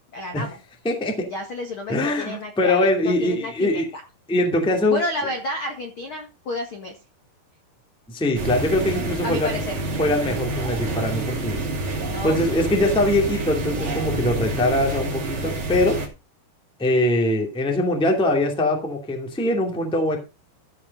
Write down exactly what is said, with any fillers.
ganamos. Ya se lesionó Messi, no tienes nada que, Pero, ven, no y, tienes nada que y, inventar. y, y en tu caso, Bueno, la verdad, Argentina juega sin Messi, sí, claro, yo creo que incluso a mi juegan, parecer. juegan mejor que Messi para mí, porque pues es, es que ya está viejito, entonces como que lo retarda un poquito, pero eh, en ese mundial todavía estaba como que sí, en un punto bueno.